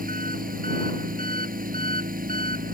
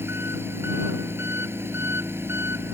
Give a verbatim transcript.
(no speech)